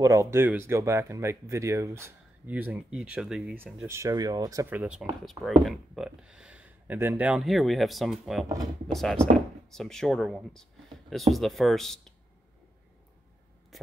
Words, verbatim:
what I'll do is go back and make videos using each of these and just show you all, except for this one because it's broken. But and then down here we have some, well, besides that, some shorter ones. This was the first